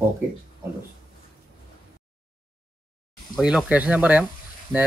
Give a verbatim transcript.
Okay, സന്തോഷം. അപ്പോൾ ഈ ലൊക്കേഷൻ ഞാൻ പറയാം.